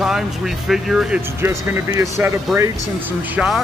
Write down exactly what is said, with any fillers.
Times we figure it's just going to be a set of brakes and some shocks.